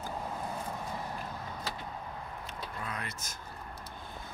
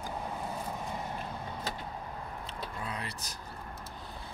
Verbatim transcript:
Right.